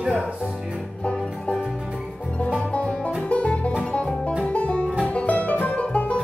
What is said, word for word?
just you.